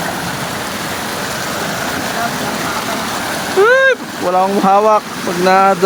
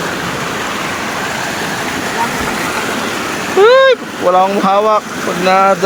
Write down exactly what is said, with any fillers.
Ay, wala akong hawak pag na